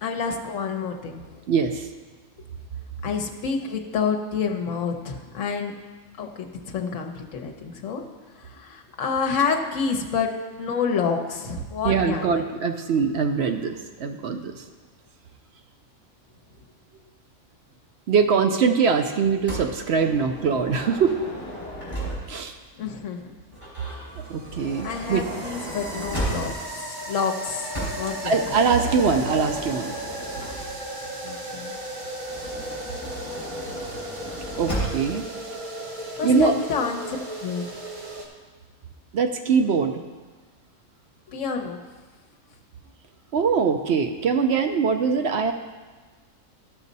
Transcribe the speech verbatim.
I will ask one more thing. Yes. I speak without a mouth and okay, this one completed, I think so. Uh, have keys but no locks. What yeah, I've got, I've seen, I've read this, I've got this. They're constantly asking me to subscribe now, Claude. mm-hmm. Okay. I have Wait. keys but no locks. Locks. I'll, I'll ask you one, I'll ask you one. Okay. What's you know, the answer? That's keyboard. Piano. Oh, okay. Come again. What was it? I